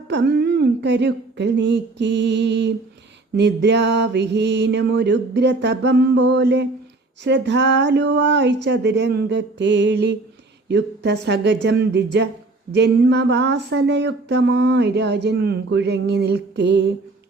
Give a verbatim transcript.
അല്പം കരുക്കൾ നീക്കി. നിദ്രാവിഹീനമൊരുഗ്രതപം പോലെ ശ്രദ്ധാലുവായി ചതുരംഗ കേളി യുക്തസഹജം ദ്വിജ ജന്മവാസനയുക്തമായി രാജൻ കുഴങ്ങി നിൽക്കേ